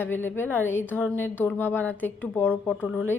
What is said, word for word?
Available. আর এই ধরনের দোলমা বানাতে একটু বড় পটল হলেই